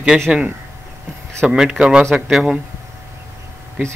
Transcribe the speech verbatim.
Application submit करवा सकते हो। किसी